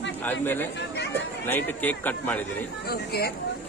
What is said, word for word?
ಆದ್ಮೇಲೆ night cake cut ಮಾಡಿದೀನಿ.